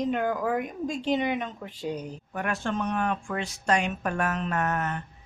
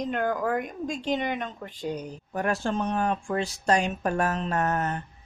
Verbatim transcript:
beginner or yung beginner ng crochet. Para sa mga first time pa lang na